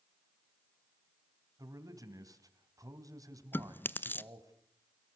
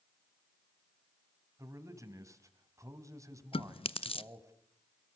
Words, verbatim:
The religionist closes his mind to all